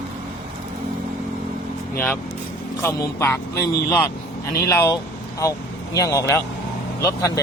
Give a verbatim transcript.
เนี่ยครับเข้ามุมปากไม่มีรอดอันนี้เราเอาเงี้ยงออกแล้วรถคัน